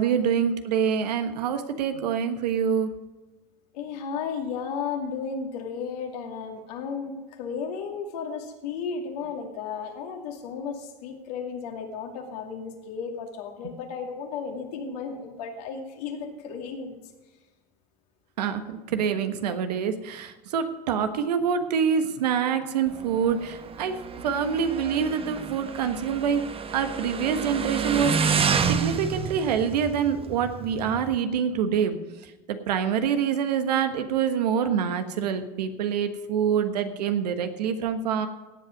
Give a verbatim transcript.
How are you doing today and how's the day going for you? Hey, hi, yeah, I'm doing great and I'm, I'm craving for the sweet, you know, like uh, I have this so much sweet cravings and I thought of having this cake or chocolate, but I don't have anything in my home, but I feel the cravings. Ah, cravings nowadays. So, talking about these snacks and food, I firmly believe that the food consumed by our previous generation was significantly healthier than what we are eating today. The primary reason is that it was more natural. People ate food that came directly from farm